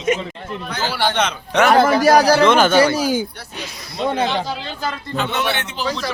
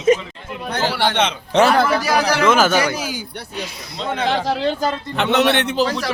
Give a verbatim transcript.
दोन हजार दोन हजार